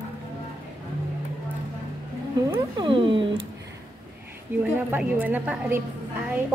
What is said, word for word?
Hmm. Gimana Pak? Gimana Pak? Rib eye.